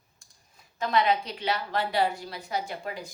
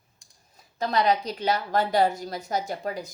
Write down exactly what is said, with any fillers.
તમારા કેટલા વાંધા અરજીમાં સાચા પડે છે.